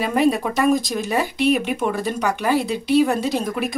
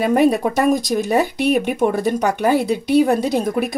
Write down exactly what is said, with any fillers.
நம்ம இந்த கொட்டாங்குச்சி வில்ல டீ எப்படி போடுறதுன்னு பார்க்கலாம். இது டீ வந்து நீங்க குடிக்க